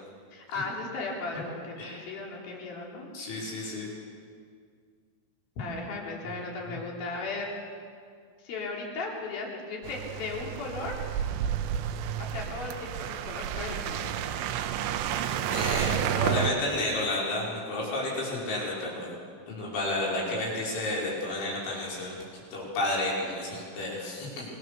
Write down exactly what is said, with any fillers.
Ah, eso estaría padre porque pues sí, no, qué miedo, ¿no? Sí, sí, sí. A ver, déjame pensar en otra pregunta. A ver, si ahorita pudieras vestirte de un color, o sea, todo el tiempo de un color, ¿cuál elegirías? Probablemente negro, la verdad. Mi color favorito es el verde, pero no, va, la verdad que vestirse de todo negro también es un poquito padre, como se